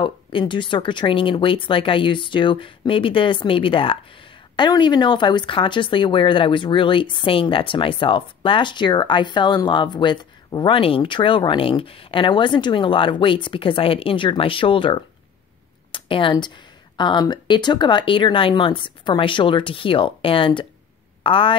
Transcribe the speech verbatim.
and do circuit training and weights like I used to. Maybe this, maybe that. I don't even know if I was consciously aware that I was really saying that to myself. Last year, I fell in love with running, trail running, and I wasn't doing a lot of weights because I had injured my shoulder. And um, it took about eight or nine months for my shoulder to heal. And I